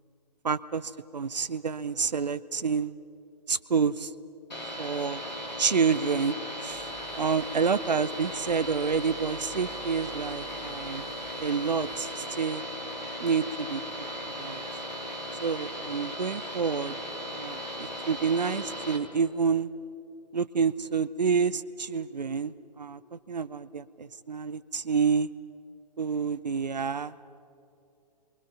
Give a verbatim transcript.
factors to consider in selecting schools for children. Um, a lot has been said already, but it still feels like um, a lot still need to be talked about. So um, going forward, uh, it would be nice to even look into these children, uh, talking about their personality, who they are,